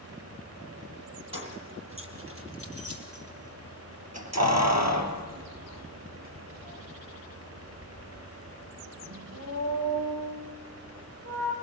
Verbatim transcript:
(no speech)